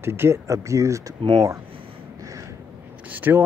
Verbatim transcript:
to get abused more. Still